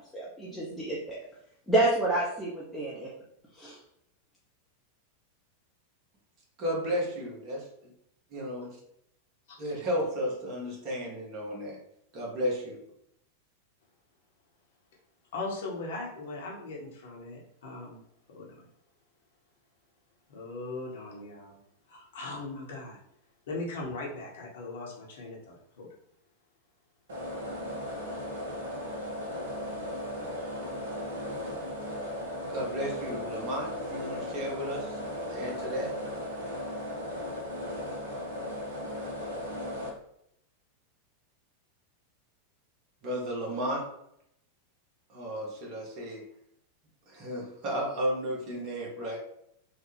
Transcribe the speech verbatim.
He just did that. That's what I see with that effort. God bless you. That's, you know, it helps us to understand and know that. God bless you. Also, what I what I'm getting from it, um, hold on, hold on, y'all. Oh my God, let me come right back. I, I lost my train of thought. Hold on. God bless you, Lamont. You want to share with us, add to that? Brother Lamont, or should I say, I don't know if your name right.